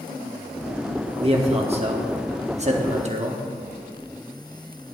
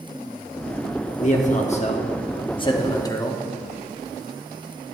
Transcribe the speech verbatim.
We have thought so, said the mud turtle.